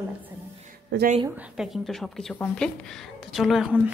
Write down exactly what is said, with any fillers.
লাগছে না। তো যাই হোক প্যাকিং তো সব কিছু কমপ্লিট। তো চলো এখন